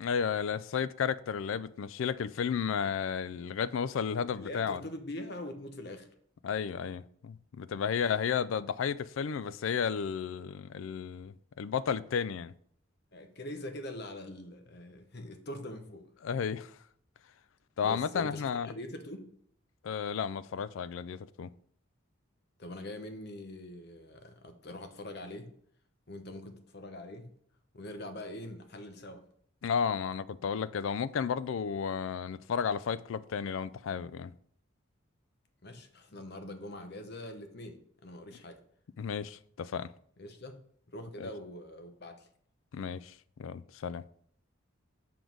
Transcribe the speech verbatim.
ايوه السايد كاركتر اللي هي بتمشي لك الفيلم آه، لغايه ما يوصل للهدف اللي هي بتاعه ده. بترتبط بيها وتموت في الاخر. ايوه ايوه، بتبقى هي هي ض- ضحيه الفيلم، بس هي ال... ال... البطل التاني يعني. كريزه كده اللي على ال- التورته من فوق. ايوه. طب عامه بس انت شفت احنا جلاديتور اتنين؟ آه لا، ما اتفرجتش على جلاديتور اتنين. طب انا جاي مني اروح اتفرج عليه، وانت ممكن تتفرج عليه، ونرجع بقى ايه نحلل سوا. اه، ما انا كنت اقول لك كده، وممكن برضو آه، نتفرج على فايت كلاب تاني لو انت حابب يعني. ماشي، احنا النهارده الجمعه اجازه الاثنين، انا ما وريش حاجه. ماشي اتفقنا. قشطه، روح كده قشطة. و- وابعت لي. ماشي، يلا سلام.